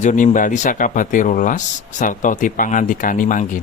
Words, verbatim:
Nimbali sakabate rolas sarta dipangandikani mangkin.